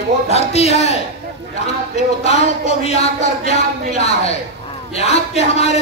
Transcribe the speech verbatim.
वो धरती है जहाँ देवताओं को भी आकर ज्ञान मिला है। ये आपके हमारे